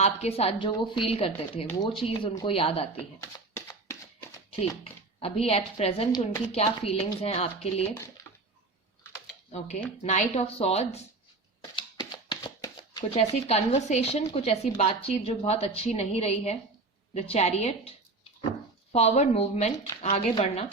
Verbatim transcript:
आपके साथ जो वो फील करते थे वो चीज़ उनको याद आती है। ठीक, अभी एट प्रेजेंट उनकी क्या फीलिंग्स हैं आपके लिए। ओके, नाइट ऑफ सॉर्ड्स, कुछ ऐसी कन्वर्सेशन, कुछ ऐसी बातचीत जो बहुत अच्छी नहीं रही है। द चैरियट, फॉरवर्ड मूवमेंट, आगे बढ़ना।